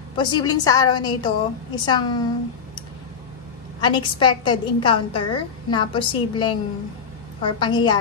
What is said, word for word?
Posibleng sa araw na ito, isang unexpected encounter na posibleng or pangyayari